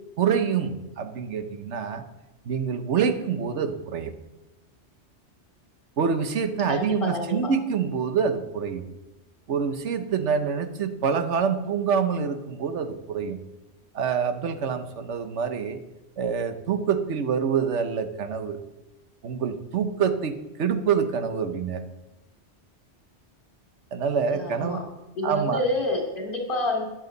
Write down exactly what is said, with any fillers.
குறையும் அப்படின்னு கேட்டீங்கன்னா, நீங்கள் உழைக்கும்போது அது குறையும். ஒரு விஷயத்த கண்டிப்பா, அதிகமா கண்டிப்பா. சிந்திக்கும்போது அது குறையும். ஒரு விஷயத்த நான் நினைச்சு பல காலம் தூங்காமல் இருக்கும்போது அது குறையும். அ அப்துல் கலாம் சொன்னது மாரி, அ "தூக்கத்தில் வருவது அல்ல கனவு. உங்கள் தூக்கத்தை கெடுப்பது கனவு" அப்படின்னாரு. அதனால ஆமா. கனவு இது ஆமா. வந்து கண்டிப்பா